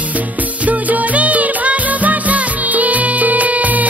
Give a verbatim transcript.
দুজনের ভালোবাসা নিয়ে